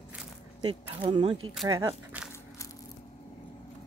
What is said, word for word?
Big pile of monkey crap.